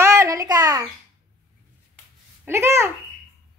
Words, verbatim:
Halika. Halika.